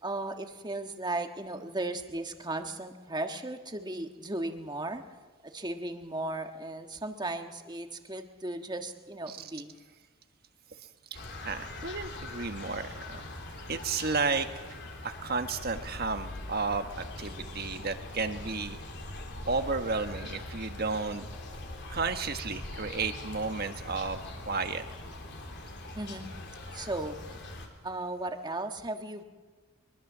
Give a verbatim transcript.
Uh, it feels like, you know, there's this constant pressure to be doing more, achieving more, and sometimes it's good to just, you know, be. I couldn't agree more. It's like a constant hum of activity that can be overwhelming if you don't consciously create moments of quiet. Mhm. So, uh, what else have you